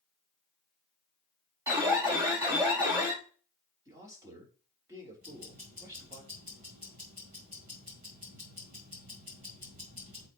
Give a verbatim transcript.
The ostler, being a fool, rushed the button.